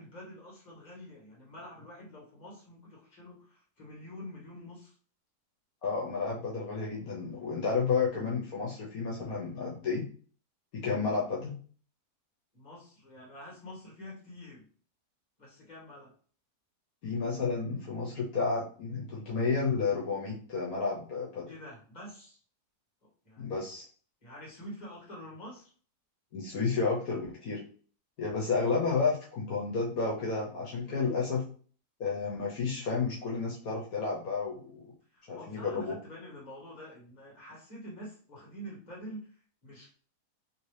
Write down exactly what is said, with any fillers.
البادل اصلا غاليه، يعني الملعب الواحد لو في مصر ممكن يخش له في مليون مليون ونص. اه ملاعب بدل غالية جدا. وانت عارف بقى كمان في مصر في مثلا قد ايه، في كام ملعب بدل؟ مصر يعني انا حاسس مصر فيها كتير، بس كام ملعب؟ في مثلا في مصر بتاع من تلتمية ل اربعمية ملعب بدل. ايه ده بس؟ يعني بس يعني السويد فيها اكتر من مصر؟ السويد فيها اكتر بكتير. يا بس اغلبها بقى في كومباوندات بقى وكده، عشان كده للاسف آه، مفيش فاهم، مش كل الناس بتعرف تلعب بقى ومش هو عارفين بصراحه انا يجربوه. خدت بالي من الموضوع ده، ان حسيت الناس واخدين البادل مش